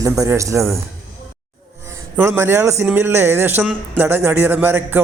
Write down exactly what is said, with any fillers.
എല്ലാം പരിപാടിച്ചിലാണ്. നമ്മൾ മലയാള സിനിമയിലുള്ള ഏകദേശം നട നടിയന്മാരൊക്കെ